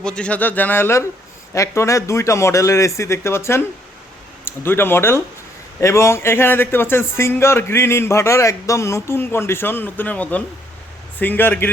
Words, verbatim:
পঁচিশ হাজার জেনারেলের এক টনে দুইটা মডেলের এসি দেখতে পাচ্ছেন, দুইটা মডেল। এবং এখানে দেখতে পাচ্ছেন সিঙ্গার গ্রিন ইনভার্টার, একদম নতুন কন্ডিশন, নতুনের মতন সিঙ্গার গ্রিন।